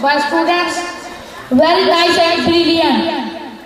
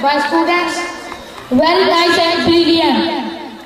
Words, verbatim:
My students, very nice and brilliant.